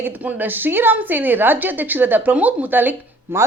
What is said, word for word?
ತೆಗೆದುಕೊಂಡ ಶ್ರೀರಾಮ್ ಸೇನೆ ರಾಜ್ಯಾಧ್ಯಕ್ಷರಾದ ಪ್ರಮೋದ್ ಮುತಾಲಿಕ್